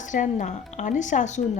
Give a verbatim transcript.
सासऱ्यांना आणि सासूंना